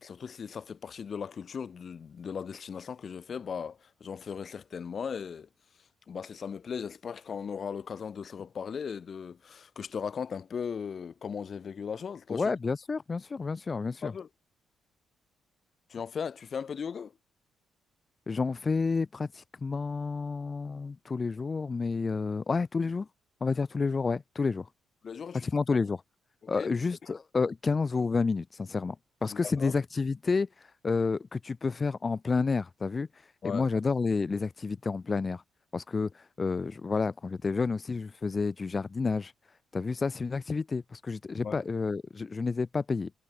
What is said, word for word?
Surtout si ça fait partie de la culture de, de la destination que je fais, bah, j'en ferai certainement. Et bah, si ça me plaît, j'espère qu'on aura l'occasion de se reparler et de, que je te raconte un peu euh, comment j'ai vécu la chose. Toi, tu, Ouais, bien sûr, bien sûr, bien sûr, bien sûr. tu en fais, tu fais un peu de yoga? J'en fais pratiquement tous les jours, mais euh, ouais, tous les jours. On va dire tous les jours, ouais, tous les jours. Tous les jours, tu fais. Pratiquement tous les jours. Ok. Euh, juste euh, quinze ou vingt minutes, sincèrement. Parce que c'est des D'accord. activités euh, que tu peux faire en plein air, t'as vu? Et Ouais. moi, j'adore les, les activités en plein air. Parce que, euh, je- voilà, quand j'étais jeune aussi, je faisais du jardinage. T'as vu, ça, c'est une activité. Parce que j'étais- j'ai Ouais. pas, euh, je, je n'étais pas payé.